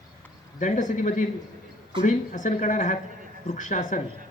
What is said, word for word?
दंड स्थितीमधील पुढील आसन करणार आहात वृक्षासन.